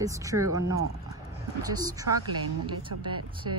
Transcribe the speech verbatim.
it's true or not. I'm just struggling a little bit to